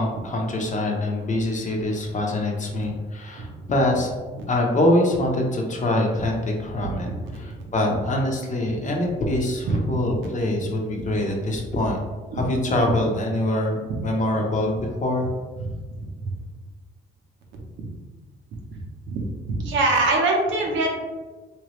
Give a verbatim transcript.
Countryside and busy cities fascinates me. Plus, I've always wanted to try authentic ramen. But honestly, any peaceful place would be great at this point. Have you traveled anywhere memorable before? Yeah, I went to Vietnam